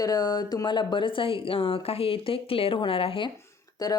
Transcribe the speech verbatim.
तर तुम्हाला बरंच आहे काही इथे क्लिअर होणार आहे. तर